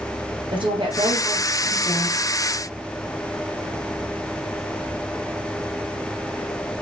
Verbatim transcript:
Let's all get very good.